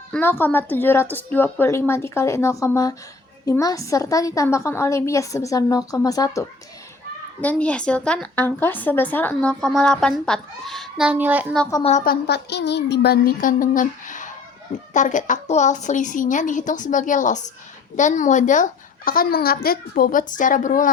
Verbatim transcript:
nol koma tujuh dua lima dikali nol koma lima serta ditambahkan oleh bias sebesar nol koma satu. Dan dihasilkan angka sebesar nol koma delapan empat. Nah, nilai nol koma delapan empat ini dibandingkan dengan target aktual, selisihnya dihitung sebagai loss. Dan model akan mengupdate bobot secara berulang.